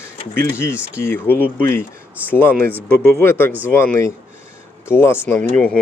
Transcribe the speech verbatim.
бельгійський голубий сланець ББВ, так званий. Класна в нього